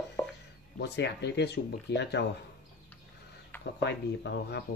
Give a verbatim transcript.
บดแสบได้ที่สุกบดเกี้ยเจ้าค่อยๆบีบเอาครับผม